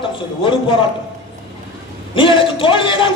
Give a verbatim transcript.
சொல்லு, ஒரு போராட்டம். நீ எனக்கு தோல்வியை தான்